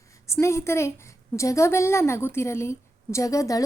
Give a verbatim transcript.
ಸ್ನೇಹಿತರೆ, ಜಗವೆಲ್ಲ ನಗುತ್ತಿರಲಿ, ಜಗದಳು